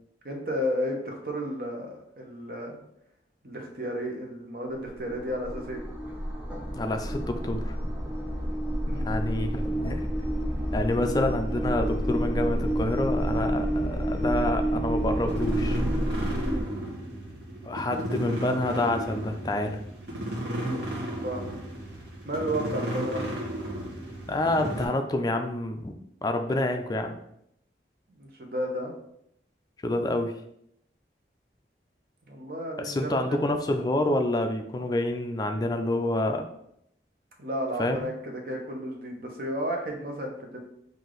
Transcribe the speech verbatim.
انت ايه بتختار ال ال الاختياري المواد الاختيارية دي على اساس ايه؟ على اساس الدكتور يعني. يعني مثلا عندنا دكتور من جامعة القاهرة، انا ده انا ما بقربلوش. حد من بنها ده عسل، ده تعالى. ما الوقت على الفترة؟ اه امتحاناتهم يا عم، ربنا يعينكم يا عم. شداد ده. شداد قوي. والله يعني بس انتوا شايف عندكم نفس الحوار ولا بيكونوا جايين عندنا اللي هو لا لا، فاهم؟ عندنا كده كده كله جديد، بس بيبقى واحد مثلا في